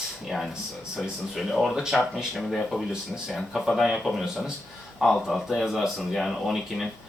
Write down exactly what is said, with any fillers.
yani sayısını söylüyor. Orada çarpma işlemi de yapabilirsiniz. Yani kafadan yapamıyorsanız alt alta yazarsınız. Yani on ikinin